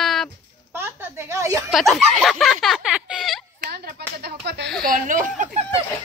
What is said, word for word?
Patas de gallo. Patas de gallo. Sandra, patas de jocote. Con luz.